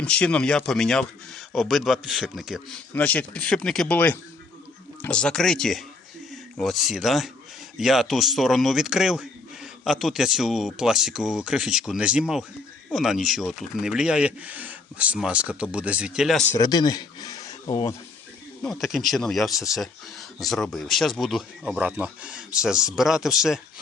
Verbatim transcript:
Таким чином я поміняв обидва підшипники. Значить, підшипники були закриті. Оці, да? Я ту сторону відкрив, а тут я цю пластикову кришечку не знімав. Вона нічого тут не впливає. Смазка то буде звідтіля, з середини. О. Ну, таким чином я все це зробив. Зараз буду обратно все збирати все.